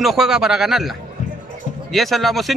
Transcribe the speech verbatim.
No juega para ganarla. Y esa es la emoción.